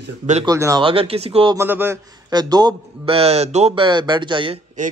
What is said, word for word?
बिल्कुल जनाब। अगर किसी को मतलब दो दो बेड चाहिए, एक